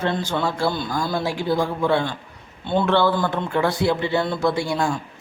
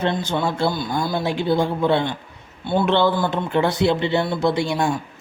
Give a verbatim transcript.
Friends வணக்கம். நாம் இன்றைக்கி இப்போ பார்க்க போகிறாங்க மூன்றாவது மற்றும் கடைசி அப்டேட் என்னன்னு பார்த்தீங்கன்னா,